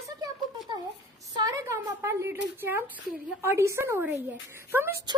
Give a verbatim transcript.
जैसा कि आपको पता है सारे गामा लिटिल चैंप्स के लिए ऑडिशन हो रही है, तो हम इस